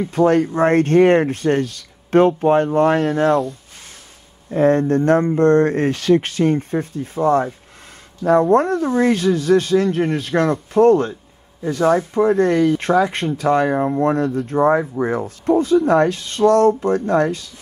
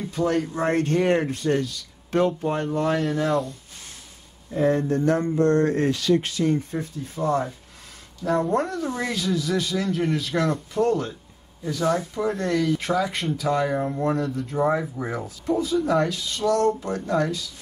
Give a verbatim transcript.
plate right here that says built by Lionel, and the number is sixteen fifty-five. Now, one of the reasons this engine is going to pull it is I put a traction tire on one of the drive wheels. Pulls it nice, slow but nice.